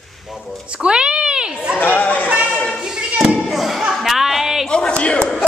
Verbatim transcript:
Squeeze! Nice! Keep it again. Nice! Over to you!